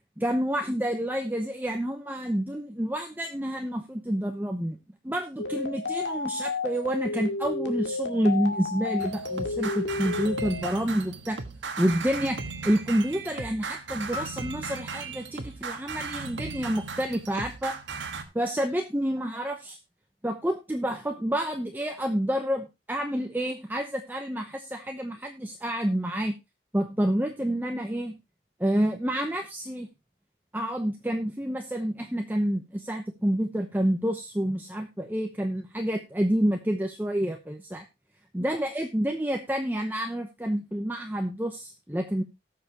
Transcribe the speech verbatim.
كان واحدة الله يجزيها، يعني هما الواحدة إنها المفروض تدربني برضو كلمتين ومش عارفة إيه، وأنا كان أول شغل بالنسبة لي بقى وشركة كمبيوتر برامج وبتاع والدنيا الكمبيوتر، يعني حتى الدراسة النظري حاجة تيجي في العملي الدنيا مختلفة عارفة، فسابتني معرفش، فكنت بحط بعض إيه أتدرب أعمل إيه، عايزة أتعلم أحس حاجة محدش قاعد معايا، فاضطريت إن أنا إيه آه مع نفسي اقعد. كان في مثلا احنا كان ساعة الكمبيوتر كان دوس ومش عارفة ايه، كان حاجات قديمة كده شوية في الساعة ده، لقيت دنيا تانية. انا عارف كان في المعهد دوس، لكن